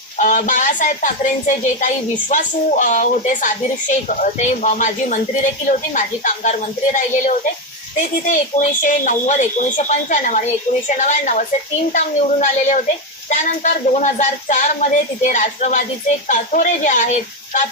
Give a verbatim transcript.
बाळासाहेब ठाकरेंचे जे काही विश्वासू होते साबिर शेख, ते माजी मंत्री देखील होते, माजी कामगार मंत्री राहिलेले होते, ते तिथे एकोणीसशे नव्वद एकोणीसशे पंच्याण्णव आणि एकोणीसशे नव्याण्णव असे तीन टर्म निवडून आलेले होते. त्यानंतर दोन हजार चार मध्ये तिथे राष्ट्रवादीचे काथोरे जे आहेत